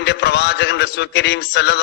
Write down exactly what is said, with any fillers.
പ്രവാചകൻ റസൂൽ കരീം സല്ലല്ലാഹു